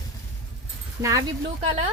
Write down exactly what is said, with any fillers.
navy blue colour